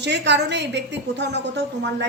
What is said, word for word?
সেই কারণে এই ব্যক্তি কোথাও না কোথাও তোমার লাইফ